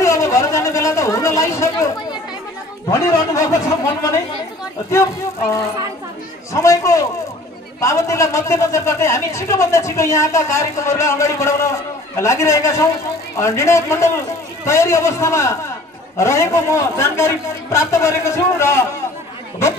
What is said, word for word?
अब घर जाने बेला त हुन लागिसक्यो भनिरहनु भएको छ मनमा नै त्यो समयको पाबन्दीलाई मध्यनजर गर्दै हामी छिटोभन्दा छिटो यहाँका कार्यक्रमहरूलाई अगाडि बढाउन लागिरहेका छौँ। निर्णायक मण्डल तयारी अवस्थामा रहेको म जानकारी प्राप्त गरेको छु र